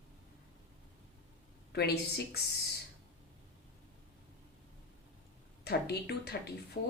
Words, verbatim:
twenty-six, thirty-two, thirty-four,